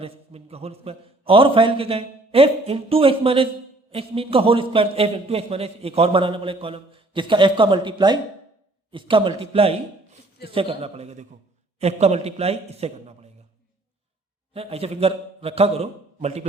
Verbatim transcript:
Mean का whole square, और फैल के गए F into x minus x mean का whole square, F into x minus एक और बनाना पड़ेगा कॉलम जिसका एफ का मल्टीप्लाई इसका मल्टीप्लाई इससे करना पड़ेगा। देखो एफ का मल्टीप्लाई इससे करना पड़ेगा, ऐसे फिंगर रखा करो, मल्टीप्लाई